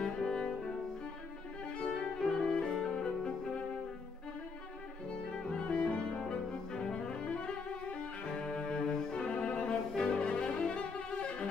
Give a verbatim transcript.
(no speech)